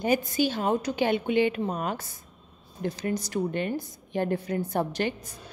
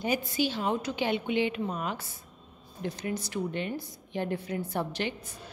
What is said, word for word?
Let's see how to calculate marks different students या different subjects